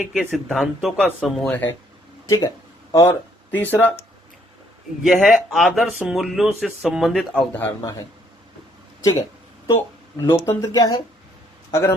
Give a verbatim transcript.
के सिद्धांतों का समूह है। ठीक है। और तीसरा, यह आदर्श मूल्यों से संबंधित अवधारणा है। ठीक है। तो लोकतंत्र क्या है? अगर हम